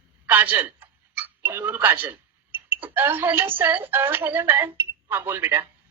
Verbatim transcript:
Kajal, Ullur Kajal. Hello sir, hello ma'am. हा बोल बेटा.